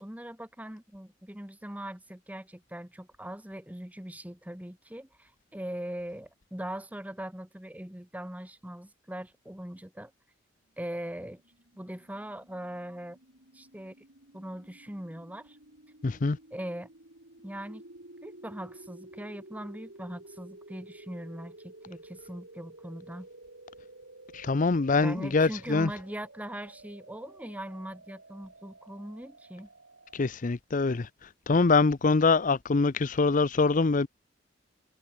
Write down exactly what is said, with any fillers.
Bunlara bakan günümüzde maalesef gerçekten çok az ve üzücü bir şey tabii ki. Ee, Daha sonradan da tabii evlilikte anlaşmazlıklar olunca da ee, bu defa ee, işte bunu düşünmüyorlar. Hı hı. Ee, Yani büyük bir haksızlık ya, yapılan büyük bir haksızlık diye düşünüyorum erkeklere kesinlikle bu konuda. Tamam, ben Yani çünkü gerçekten maddiyatla her şey olmuyor, yani maddiyatla mutluluk olmuyor ki. kesinlikle öyle. Tamam, ben bu konuda aklımdaki soruları sordum ve